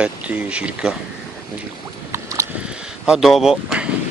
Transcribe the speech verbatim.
circa. A dopo.